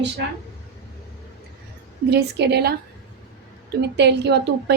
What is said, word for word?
मिश्रण ग्रीस केलेला तुम्ही तेल किंवा तूप